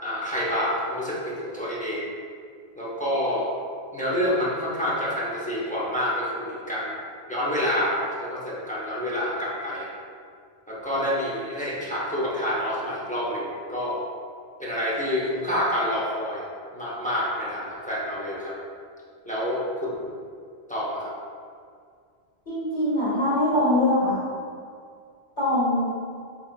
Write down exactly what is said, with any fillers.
อ่าใครบาปความรู้สึกผิดของตัวเองแล้วก็เนื้อเรื่องมันค่อนข้างจะแฟนตาซีกว่ามากก็คือมีการย้อนเวลาใช้คอนเซ็ปต์การย้อนเวลากลับไปแล้วก็ได้มีเล่นฉากคู่กับธานอสมาอีกรอบหนึ่งก็เป็นอะไรที่คุ้มค่าการรอคอยมากๆในฐานะแฟนมาร์เวลครับแล้วคุณตอบครับจริงๆอ่ะถ้าให้ลองเลือกอ่ะตอง